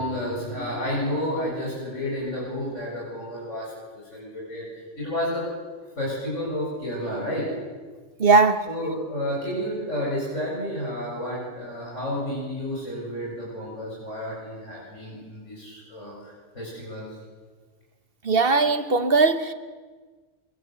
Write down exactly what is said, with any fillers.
Pongals. Uh, I know I just read in the book that the Pongal was celebrated. It was the festival of Kerala, right? Yeah. So, uh, can you uh, describe me uh, what uh, how did you celebrate the Pongals? What is happening in these uh, festivals? Yeah, in Pongal,